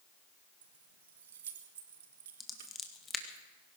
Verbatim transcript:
(no speech)